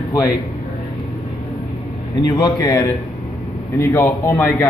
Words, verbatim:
plate and you look at it and you go, oh my God.